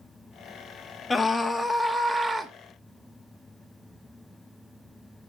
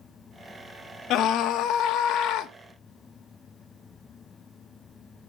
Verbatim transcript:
Ah!